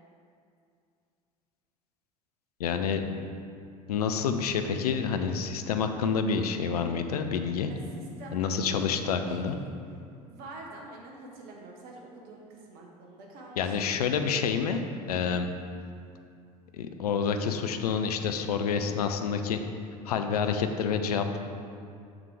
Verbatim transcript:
Yani nasıl bir şey peki? Hani sistem hakkında bir şey var mıydı? Bilgi? Yani nasıl çalıştığı hakkında? Yani şöyle bir şey mi? Ee, oradaki suçlunun işte sorgu esnasındaki hal ve hareketleri ve cevap